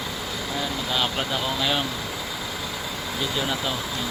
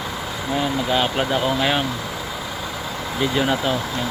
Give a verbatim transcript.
Ngayon mag-upload ako ngayon video na to, yung